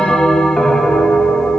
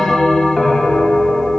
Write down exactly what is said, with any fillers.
(no speech)